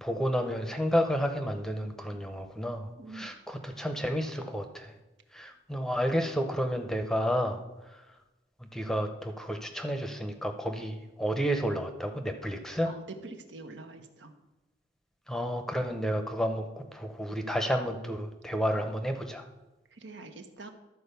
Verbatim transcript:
보고 나면 생각을 하게 만드는 그런 영화구나. 그것도 참 재밌을 것 같아. 어, 알겠어. 그러면 내가 네가 또 그걸 추천해 줬으니까 거기 어디에서 올라왔다고? 넷플릭스? 어, 넷플릭스에 올라와 있어. 어, 그러면 내가 그거 한번 꼭 보고 우리 다시 한번 또 대화를 한번 해보자. 그래, 알겠어.